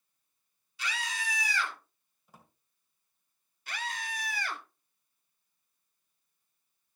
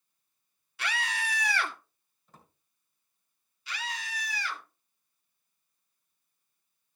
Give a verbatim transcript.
(no speech)